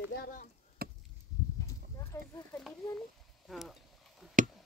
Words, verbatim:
اداره. لا خليه خليه يعني. اه